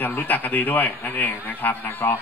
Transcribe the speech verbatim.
ยังรู้จักกันดีด้วยนั่นเองนะครับนะก็